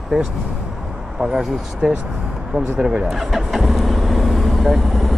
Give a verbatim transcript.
Teste, apaga as luzes de teste, vamos a trabalhar. Ok?